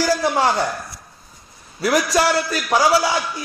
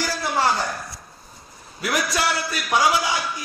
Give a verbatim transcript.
பகிரங்கமாக விபச்சாரத்தை பரவலாக்கி